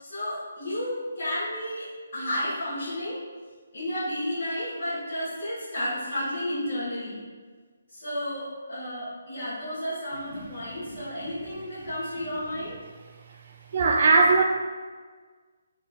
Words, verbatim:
So you can be high functioning in your daily life, but uh, still start struggling internally. So uh, yeah, those are some of the points. So anything that comes to your mind? Yeah, as